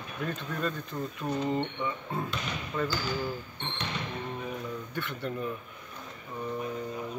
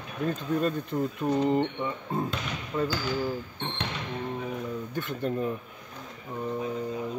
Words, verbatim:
We need to be ready to, to uh, play uh, different than uh, uh,